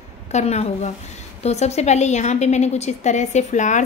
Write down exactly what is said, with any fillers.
करना होगा। तो सबसे पहले यहाँ पे मैंने कुछ इस तरह से फ्लावर्स